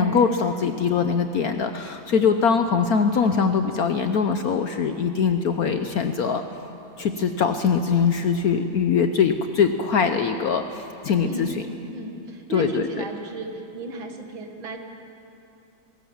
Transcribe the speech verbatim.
能够知道自己低落的那个点的。所以就当横向纵向都比较严重的时候，我是一定就会选择去找心理咨询师去预约最最快的一个心理咨询。对对对。